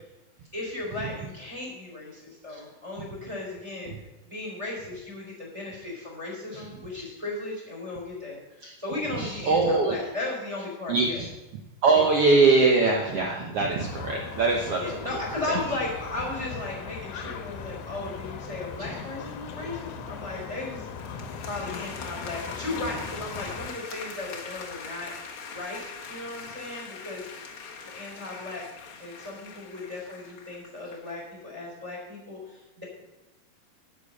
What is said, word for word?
If you're black, you can't be racist though. Only because again, being racist, you would get the benefit from racism, which is privilege, and we don't get that. So we can only be Oh, anti-black. That was the only part. Yeah. ye- oh yeah, yeah, yeah, yeah, yeah. That is correct. That is Yeah. No, absolutely because I was correct. like, I was just like making sure. I was like, oh, did you say a black person was racist? I'm like, they was probably anti-black. But you're right. 'Cause I'm like, some of the things that were done were not right. You know what I'm saying? Because the anti-black, and some people would definitely do things to other black people as black people.